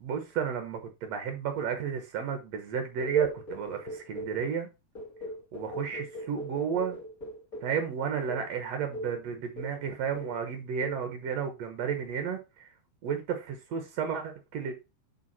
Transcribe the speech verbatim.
بص انا لما كنت بحب اكل اكلة السمك بالذات ديت كنت ببقى في اسكندرية، وبخش السوق جوه، فاهم، وانا اللي انقي الحاجة ب- ب- بدماغي، فاهم، واجيب هنا واجيب هنا والجمبري من هنا. وانت في السوق السمك